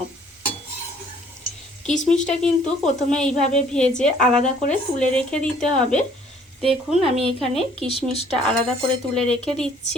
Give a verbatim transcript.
কিশমিশটা কিন্তু প্রথমে এইভাবে ভেজে আলাদা করে তুলে রেখে দিতে হবে। দেখুন আমি এখানে কিশমিশটা আলাদা করে তুলে রেখে দিচ্ছি।